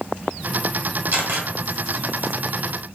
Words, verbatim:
(no speech)